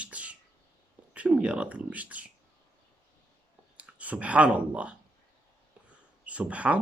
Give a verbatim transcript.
Kim yaratılmıştır? Subhanallah. Subhan